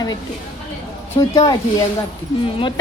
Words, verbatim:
పెట్టి చూస్తే చేయం కట్టి మొత్తం